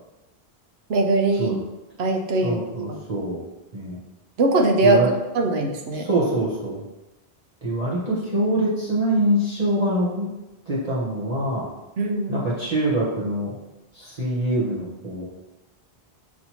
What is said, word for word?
巡り合いというか、そうそうそう。ね。どこで出会うかでわ、わかんないですね。そうそうそう。で、割と強烈な印象が残ってたのは、うん。なんか中学の水泳部の子